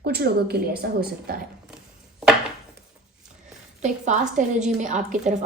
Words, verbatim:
कुछ लोगों के लिए ऐसा हो सकता है। तो एक फास्ट एनर्जी में आपकी तरफ